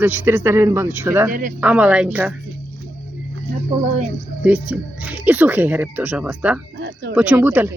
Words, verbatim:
За четыреста гривень баночка, так? Да? А маленька? Наполовину. двісті. І сухий гриб теж у вас, так? Да? По чому бутель?